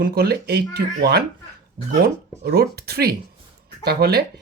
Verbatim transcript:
গুণ করলে eighty one গুণ রুট থ্রি, তাহলে